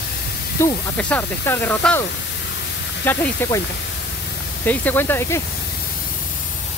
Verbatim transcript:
Tú, a pesar de estar derrotado, ya te diste cuenta. ¿Te diste cuenta de qué?